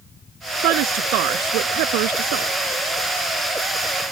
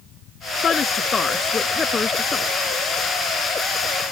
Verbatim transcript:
Fun is to farce, what peppers to salt.